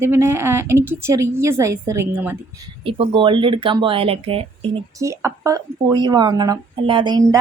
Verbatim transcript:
ഇത് പിന്നെ എനിക്ക് ചെറിയ സൈസ് റിങ് മതി. ഇപ്പോൾ ഗോൾഡ് എടുക്കാൻ പോയാലൊക്കെ എനിക്ക് അപ്പം പോയി വാങ്ങണം, അല്ലാതെ ഉണ്ടാ